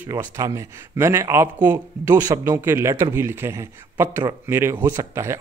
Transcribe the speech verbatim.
व्यवस्था में। मैंने आपको दो शब्दों के लेटर भी लिखे हैं। पत्र मेरे हो सकता है